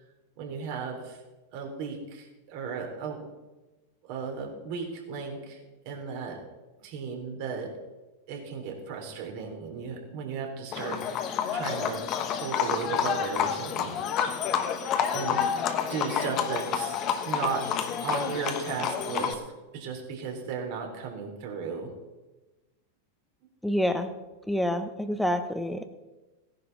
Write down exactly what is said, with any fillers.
when you have a leak or a, a, a weak link in that team, that it can get frustrating when you when you have to start trying to pull the others and do stuff that's not on your task list, just because they're not coming through. Yeah, yeah, exactly.